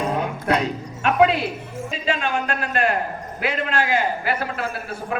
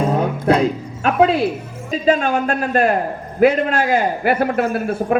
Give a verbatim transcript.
சரி, அப்படி நான் வந்த அந்த வேடுவனாக வேஷமிட்டு வந்திருந்த சுப்பிரமணிய